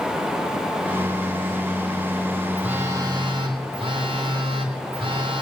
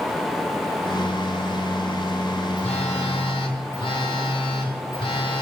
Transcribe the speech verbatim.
(no speech)